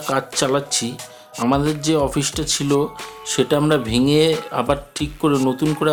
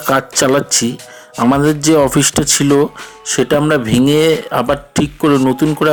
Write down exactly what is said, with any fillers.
কাজ চালাচ্ছি। আমাদের যে অফিসটা ছিল সেটা আমরা ভেঙে আবার ঠিক করে নতুন করে